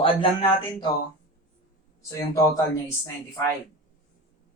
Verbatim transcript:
Add lang natin to. So yung total niya is ninety-five.